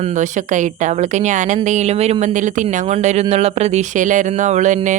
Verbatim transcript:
സന്തോഷമൊക്കെ ആയിട്ട്. അവൾക്ക് ഞാൻ എന്തെങ്കിലും വരുമ്പോൾ എന്തെങ്കിലും തിന്നാൻ കൊണ്ടുവരും എന്നുള്ള പ്രതീക്ഷയിലായിരുന്നു അവൾ എന്നെ